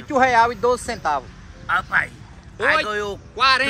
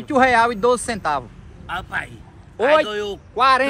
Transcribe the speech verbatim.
oito reais e doze centavos. Rapaz, aí ganhou quarenta